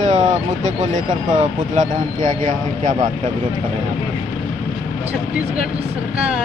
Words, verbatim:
मुद्दे को लेकर पुतला दहन किया गया है, क्या बात का विरोध कर रहे हैं? छत्तीसगढ़ सरकार